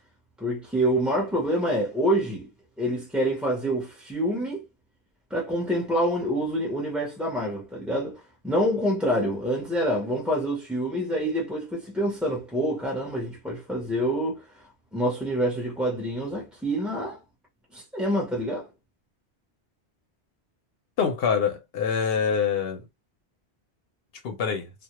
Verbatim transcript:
Porque o maior problema é, hoje, eles querem fazer o filme pra contemplar o, o universo da Marvel, tá ligado? Não o contrário. Antes era, vamos fazer os filmes, aí depois foi se pensando, pô, caramba, a gente pode fazer o nosso universo de quadrinhos aqui na no cinema, tá ligado? Então, cara, é. Tipo, peraí.